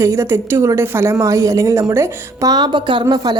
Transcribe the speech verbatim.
ചെയ്ത തെറ്റുകളുടെ ഫലമായി അല്ലെങ്കിൽ നമ്മുടെ പാപകർമ്മ ഫലം